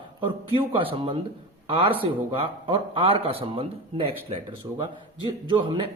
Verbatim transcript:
और Q का संबंध R से होगा और R का संबंध नेक्स्ट लेटर से होगा जो हमने